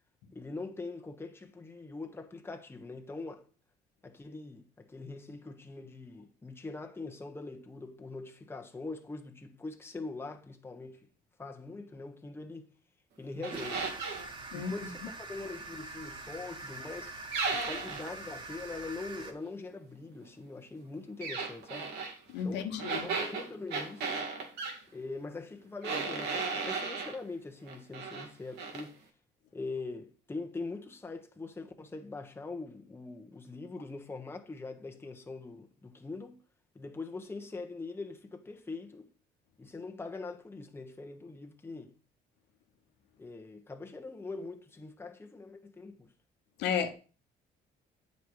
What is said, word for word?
ele não tem qualquer tipo de outro aplicativo, né? Então, aquele, aquele receio que eu tinha de me tirar a atenção da leitura por notificações, coisas do tipo, coisa que celular principalmente faz muito, né? O Kindle, ele, ele resolve. Quando você está fazendo uma leitura assim, no sol e tudo mais, a qualidade da tela, ela não, ela não gera brilho, assim, eu achei muito interessante, sabe? Então, entendi. Eu não início, é, mas achei que valeu a pena. Mas, sinceramente, assim, sendo sincero, porque, é, tem, tem muitos sites que você consegue baixar o, o, os livros no formato já da extensão do, do Kindle, e depois você insere nele, ele fica perfeito, e você não paga nada por isso, né? Diferente do livro que é, acaba gerando, não é muito significativo, né? Mas ele tem um custo. É.